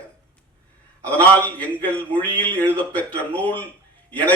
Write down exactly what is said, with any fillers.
அதனால் எங்கள் மொழியில் எழுதப்பெற்ற நூல்